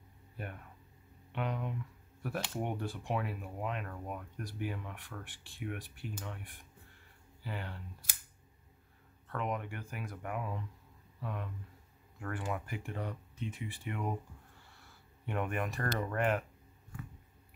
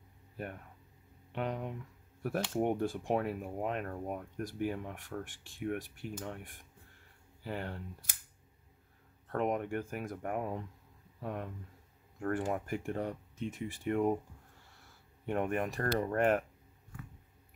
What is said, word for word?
Yeah. Um, but that's a little disappointing, the liner lock, this being my first Q S P knife. And heard a lot of good things about them. Um, the reason why I picked it up, D two steel. You know, the Ontario Rat,